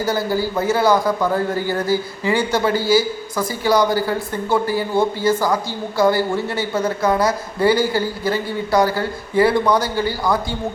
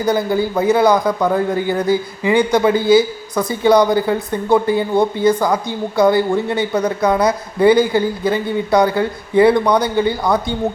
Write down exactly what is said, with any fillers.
இணையதளங்களில் வைரலாக பரவி வருகிறது. நினைத்தபடியே சசிகலா அவர்கள் செங்கோட்டையன், ஓபிஎஸ் அதிமுகவை ஒருங்கிணைப்பதற்கான வேலைகளில் இறங்கிவிட்டார்கள். ஏழு மாதங்களில் அதிமுக